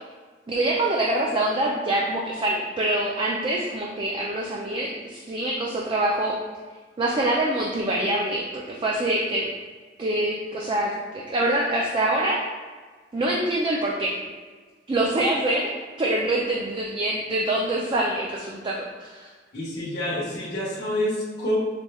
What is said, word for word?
Digo, ya cuando le agarras la onda, ya como que sale, pero antes, como que al menos a mí sí me costó trabajo, más que nada el multivariable, porque fue así de que, que, o sea, que la verdad, hasta ahora no entiendo el por qué. Lo sé hacer, pero no he entendido bien de dónde sale el resultado. Y si ya, si ya sabes cómo